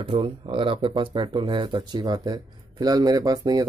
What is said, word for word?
Petrol, अगर आपके पास petrol है तो अच्छी बात है। फिलहाल मेरे पास नहीं है